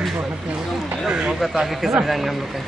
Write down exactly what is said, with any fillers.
होगा तो आगे कैसे जाएंगे हम लोग।